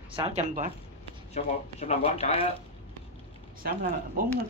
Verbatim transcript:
sáu trăm W. Số một, số năm W trả đó. sáu mươi lăm bốn